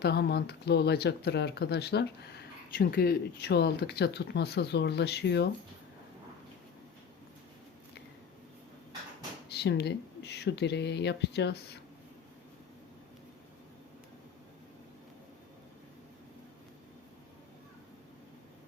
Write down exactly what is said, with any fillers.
daha mantıklı olacaktır arkadaşlar. Çünkü çoğaldıkça tutması zorlaşıyor. Şimdi şu direğe yapacağız.